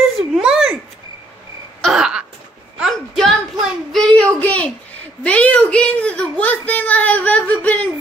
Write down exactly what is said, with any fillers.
this month. Ugh, I'm done playing video games. Video games is the worst thing I have ever been involved in.